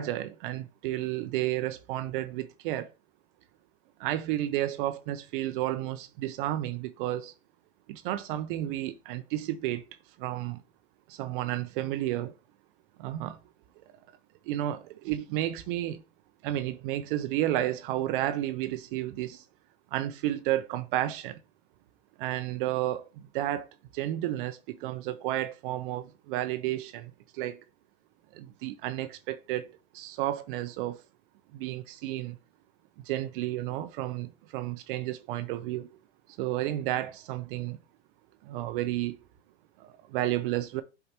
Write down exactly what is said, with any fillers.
fragile until they responded with care. I feel their softness feels almost disarming because it's not something we anticipate from someone unfamiliar. Uh, you know, it makes me, I mean, it makes us realize how rarely we receive this unfiltered compassion, and uh, that gentleness becomes a quiet form of validation. It's like the unexpected softness of being seen gently, you know, from from strangers point of view. So I think that's something uh, very uh, valuable as well.